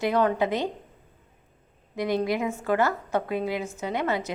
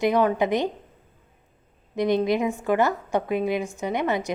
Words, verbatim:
టేస్టీగా ఉంటుంది. దీని ఇంగ్రీడియంట్స్ కూడా తక్కువ ఇంగ్రీడియంట్స్తోనే మనం